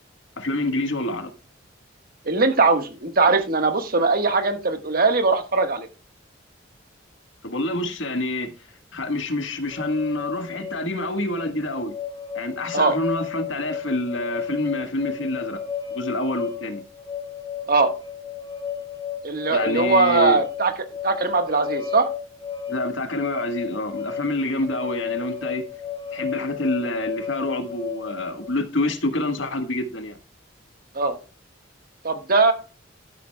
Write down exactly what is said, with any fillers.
افلام انجليزي ولا عربي؟ اللي انت عاوزه، انت عارفني انا. بص ما اي حاجه انت بتقولها لي بروح اتفرج عليها. طب والله بص يعني مش مش مش هنروح في حته قديمه قوي ولا جديده قوي، يعني احسن افلام اللي انا اتفرجت عليها في الفيلم فيلم الفيل الازرق الجزء الاول والثاني. اه اللي, يعني... اللي هو بتاع بتاع كريم عبد العزيز صح؟ لا بتاع كريم عبد العزيز اه، من الافلام اللي جامده قوي يعني. لو انت ايه تحب الحاجات اللي فيها رعب وبلوت تويست وكده انصحك بيه جدا يعني. اه طب ده